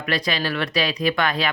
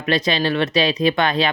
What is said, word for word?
आपल्या चॅनलवरती आहेत हे पहा.